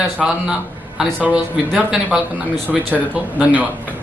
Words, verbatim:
शाळांना आणि सर्व विद्यार्थ्यांनी पालकांना मी शुभेच्छा देतो. धन्यवाद.